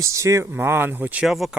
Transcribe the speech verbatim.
Манго чи авокадо.